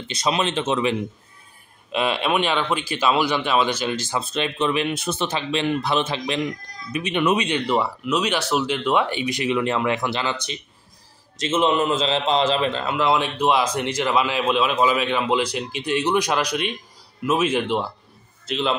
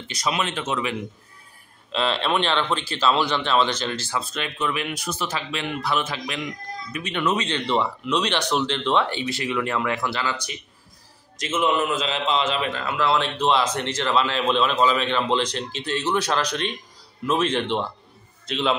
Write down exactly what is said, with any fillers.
সম্মানিত করবেন। এমনই আরও পরীক্ষিত আমল জানতে আমাদের চ্যানেলটি সাবস্ক্রাইব করবেন। সুস্থ থাকবেন, ভালো থাকবেন। বিভিন্ন নবীদের দোয়া, নবী রাসূলদের দোয়া, এই বিষয়গুলো নিয়ে আমরা এখন জানাচ্ছি, যেগুলো অন্য অন্য জায়গায় পাওয়া যাবে না। আমরা অনেক দোয়া আছে নিজেরা বানায় বলে, অনেক ওলামায়ে কেরাম বলেছেন, কিন্তু এগুলো সরাসরি নবীদের দোয়া, যেগুলো